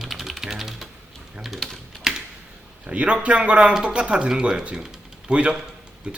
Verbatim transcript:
이렇게 하면 되겠습니다. 자, 이렇게 한 거랑 똑같아지는 거예요. 지금 보이죠? 그쵸?